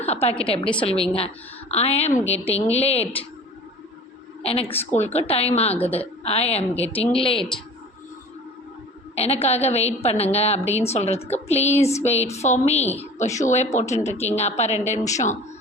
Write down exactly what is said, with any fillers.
அப்பா கிட்ட எப்படி சொல்வீங்க? ஐ ஆம் கெட்டிங் லேட். எனக்கு ஸ்கூலுக்கு டைம் ஆகுது. ஐ ஆம் கெட்டிங் லேட். எனக்காக வெயிட் பண்ணுங்க அப்படின்னு சொல்கிறதுக்கு ப்ளீஸ் வெயிட் ஃபார் மீ. இப்போ ஷூவே போட்டுருக்கீங்க, அப்பா ரெண்டு நிமிஷம்